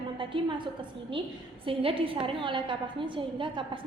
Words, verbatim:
tadi masuk ke sini sehingga disaring oleh kapasnya sehingga kapasnya